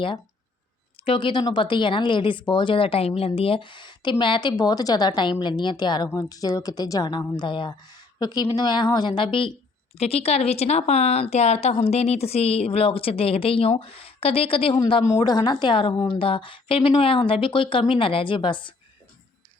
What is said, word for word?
ਆ ਕਿਉਂਕਿ ਤੁਹਾਨੂੰ ਪਤਾ ਹੀ ਹੈ ਨਾ ਲੇਡੀਜ਼ ਬਹੁਤ ਜ਼ਿਆਦਾ ਟਾਈਮ ਲੈਂਦੀ ਹੈ ਅਤੇ ਮੈਂ ਤਾਂ ਬਹੁਤ ਜ਼ਿਆਦਾ ਟਾਈਮ ਲੈਂਦੀ ਹਾਂ ਤਿਆਰ ਹੋਣ 'ਚ ਜਦੋਂ ਕਿਤੇ ਜਾਣਾ ਹੁੰਦਾ ਆ ਕਿਉਂਕਿ ਮੈਨੂੰ ਐਂ ਹੋ ਜਾਂਦਾ ਵੀ ਕਿਉਂਕਿ ਘਰ ਵਿੱਚ ਨਾ ਆਪਾਂ ਤਿਆਰ ਤਾਂ ਹੁੰਦੇ ਨਹੀਂ ਤੁਸੀਂ ਵਲੋਗ 'ਚ ਦੇਖਦੇ ਹੀ ਹੋ ਕਦੇ ਕਦੇ ਹੁੰਦਾ ਮੂਡ ਹੈ ਨਾ ਤਿਆਰ ਹੋਣ ਦਾ ਫਿਰ ਮੈਨੂੰ ਐਂ ਹੁੰਦਾ ਵੀ ਕੋਈ ਕਮੀ ਨਾ ਰਹਿ ਜੇ ਬਸ